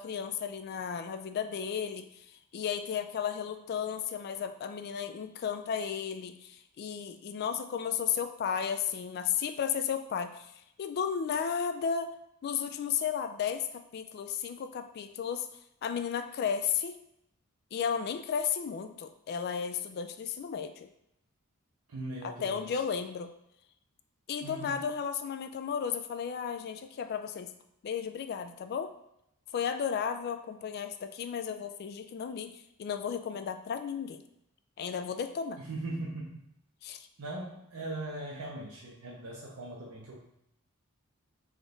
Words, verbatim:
criança ali na, na vida dele, e aí tem aquela relutância, mas a, a menina encanta ele, e, e nossa, como eu sou seu pai, assim, nasci pra ser seu pai. E do nada, nos últimos, sei lá, dez capítulos, cinco capítulos, a menina cresce, e ela nem cresce muito, ela é estudante do ensino médio, Meu até onde eu Deus. lembro. E do nada um Uhum. relacionamento amoroso. Eu falei, ah, gente, aqui é pra vocês. Beijo, obrigada, tá bom? Foi adorável acompanhar isso daqui, mas eu vou fingir que não li e não vou recomendar pra ninguém. Ainda vou detonar. Não, é, realmente, é dessa forma também que eu